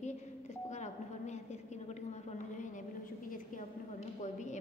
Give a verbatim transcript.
है। तो इस प्रकार अपने फ़ोन में यहाँ से स्क्रीन रिकॉर्डिंग हमारे फ़ोन में जो है इनेबल हो चुकी है, जैसे कि अपने फ़ोन में कोई भी